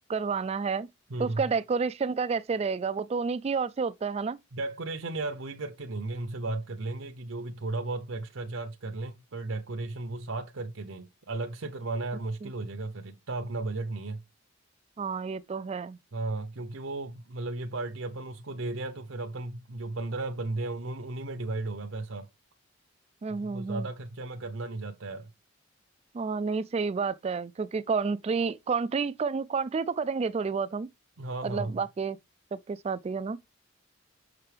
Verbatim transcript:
करवाना है, तो उसका हम्म। डेकोरेशन का कैसे रहेगा? वो तो उन्हीं की ओर से होता है है ना? डेकोरेशन यार वही करके देंगे, उनसे बात कर लेंगे कि जो भी थोड़ा बहुत एक्स्ट्रा चार्ज कर लें, पर डेकोरेशन वो साथ करके दें। अलग से करवाना यार अच्छा। मुश्किल हो जाएगा, फिर इतना अपना बजट नहीं है। हाँ ये तो है। हाँ, क्योंकि वो मतलब ये पार्टी अपन उसको दे रहे हैं, तो फिर अपन जो पंद्रह बंदे हैं उन उन्हीं में डिवाइड होगा पैसा। हम्म तो वो हम्म हम्म। ज्यादा खर्चा मैं करना नहीं चाहता यार। हाँ नहीं, सही बात है, क्योंकि कॉन्ट्री कॉन्ट्री कॉन्ट्री तो करेंगे थोड़ी बहुत हम, हाँ हाँ। मतलब बाकी सबके साथ ही है ना।